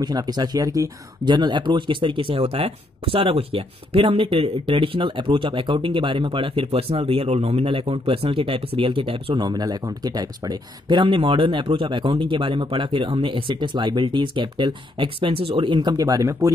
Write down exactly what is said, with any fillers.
Information आपके साथ share की, जर्नल अप्रोच किस तरीके से होता है, सारा कुछ किया। फिर हमने ट्रेडिशनल अप्रोच ऑफ अकाउंटिंग के बारे में पढ़ा, फिर पर्सनल, रियल और नॉमिनल अकाउंट, पर्सनल के टाइप्स, रियल के टाइप्स और नॉमिनल अकाउंट के टाइप्स पढ़े। फिर हमने मॉडर्न अप्रोच ऑफ अकाउंटिंग के बारे में पढ़ा, फिर हमने एसेट्स, लायबिलिटीज, कैपिटल, एक्सपेंसेस और इनकम के बारे में पूरी